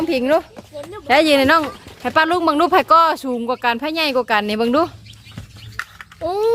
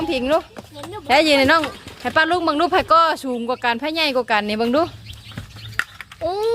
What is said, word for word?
พิงดูแค่ยืนในน้องให้ป้าลูกบังดูไผ่ก็สูงกว่ากันไผ่ใหญ่กว่ากันนี่บังดู